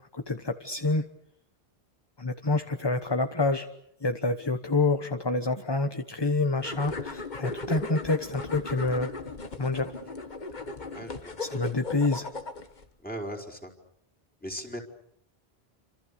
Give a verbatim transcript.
à côté de la piscine. Honnêtement, je préfère être à la plage. Il y a de la vie autour, j'entends les enfants qui crient, machin. Il y a tout un contexte, un truc qui me... Comment dire? Ouais, Ça me dépayse. ouais, ouais, c'est ça. Mais si, mais